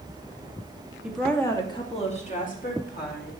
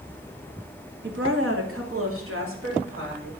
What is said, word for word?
He brought out a couple of Strasbourg pies.